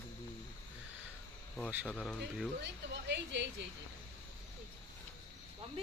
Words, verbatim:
অসাধারণ ভিউ।